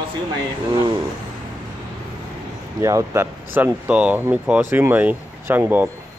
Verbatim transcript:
ซื้อใหม่ยาวตัดสั้นต่อไม่พอซื้อใหม่ช่างบอก